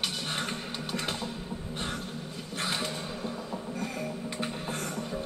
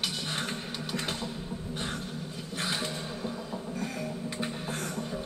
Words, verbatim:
(no speech)